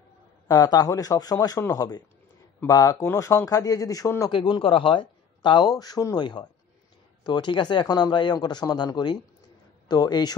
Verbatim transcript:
তাহলে সবসময় শূন্য হবে, বা কোনো সংখ্যা দিয়ে যদি শূন্যকে গুণ করা হয় তাও শূন্যই হয়। তো ঠিক আছে, এখন আমরা এই অঙ্কটা সমাধান করি। তো এই